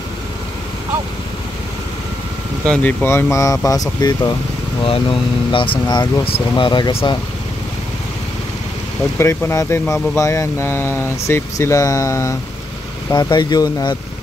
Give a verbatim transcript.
Ito, hindi po kami makapasok dito. Mukha nung lakas ng agos, rumaragasa. Pag-pray po natin mga babayan na safe sila Tatay Jun at